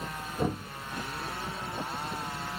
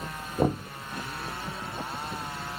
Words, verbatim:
(no speech)